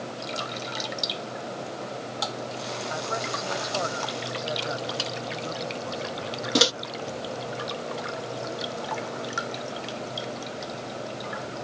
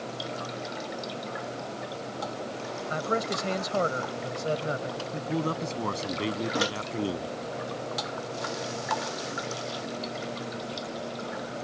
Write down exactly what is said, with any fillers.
I pressed his hands harder. He said nothing. He pulled up his horse and gave me good afternoon.